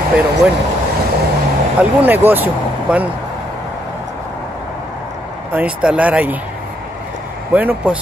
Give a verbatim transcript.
Pero bueno, algún negocio van a instalar ahí. Bueno, pues